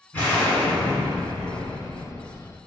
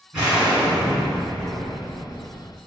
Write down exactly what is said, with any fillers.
(no speech)